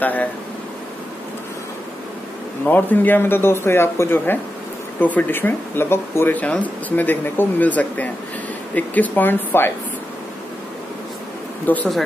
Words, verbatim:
है। North India में तो दोस्तों ये आपको जो है टोफी डिश में लगभग पूरे चैनल इसमें देखने को मिल सकते हैं। इक्कीस पॉइंट फाइव दोस्तों